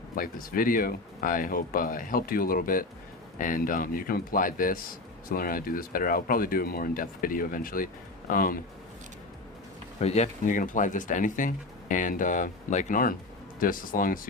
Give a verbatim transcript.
like this video. I hope uh, it helped you a little bit, and um, you can apply this to learn how to do this better. I'll probably do a more in-depth video eventually. Um, but yeah, you can apply this to anything, and uh, like an arm, just as long as you